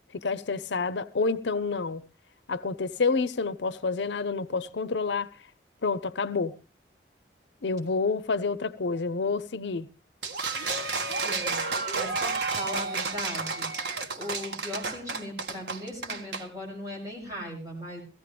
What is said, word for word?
ficar estressada, ou então não. Aconteceu isso, eu não posso fazer nada, eu não posso controlar. Pronto, acabou. Eu vou fazer outra coisa, eu vou seguir. Mas pra falar a verdade, o pior sentimento para mim nesse momento agora não é nem raiva, mas